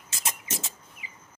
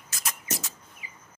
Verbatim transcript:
(no speech)